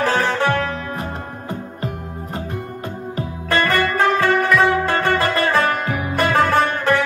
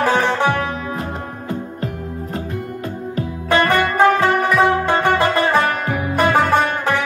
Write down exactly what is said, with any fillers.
(no speech)